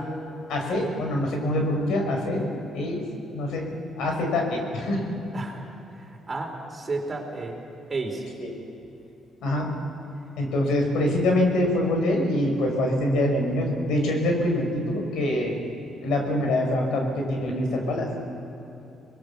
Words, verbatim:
A C, bueno, no sé cómo se pronuncia, A C, E, no sé, A Z E. A Z E, Ace. Ajá. Entonces, precisamente fue gol de él y pues fue asistencia de Nunes. De hecho, es el primer título que la primera F A Cup que tiene el Crystal Palace.